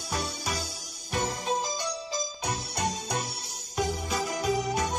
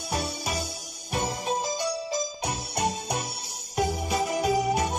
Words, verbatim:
(no speech)